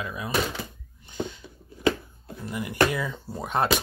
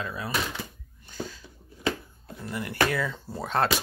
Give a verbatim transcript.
around. And then in here, more hot